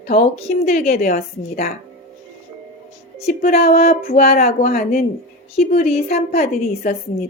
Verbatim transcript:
더욱 힘들게 되었습니다. 시프라와 부아라고 하는 히브리 산파들이 있었습니다.